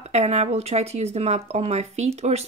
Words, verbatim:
and I will try to use them up on my feet or